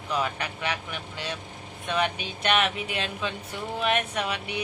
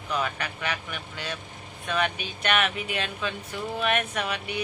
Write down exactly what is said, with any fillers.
กอดรักๆเลิฟๆสวัสดีจ้าพี่เดือนคนสวยสวัสดี